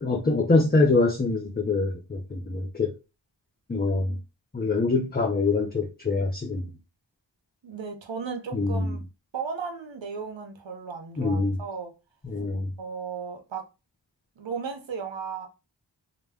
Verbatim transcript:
어떤, 어떤 스타일 좋아하시는지 되게, 뭐 이렇게, 뭐, 우리 연주파, 뭐 이런 쪽 좋아하시겠네요. 네, 저는 조금 음, 뻔한 내용은 별로 안 음, 좋아해서, 음, 어, 막 로맨스 영화